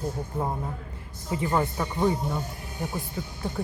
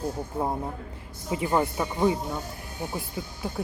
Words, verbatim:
Такого плану. Сподіваюсь, так видно. Якось тут таке